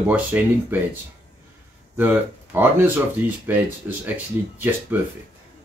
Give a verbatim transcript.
Bosch sanding pads. The hardness of these pads is actually just perfect.